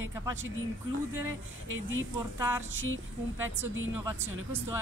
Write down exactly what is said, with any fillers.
capace di includere e di portarci un pezzo di innovazione. Questo è